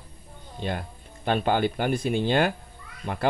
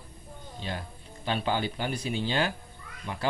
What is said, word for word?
Ya, tanpa alif lam di sininya, maka